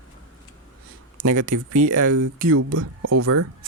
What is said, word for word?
negative P L cube over